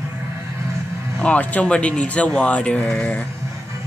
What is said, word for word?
Oh, somebody needs a water.